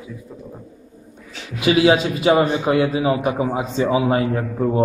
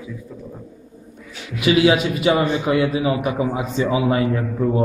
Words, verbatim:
Czyli ja Cię widziałem jako jedyną taką akcję online, jak było